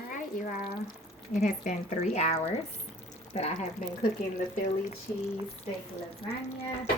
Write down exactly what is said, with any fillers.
Alright, you all. It has been three hours that I have been cooking the Philly cheese steak lasagna.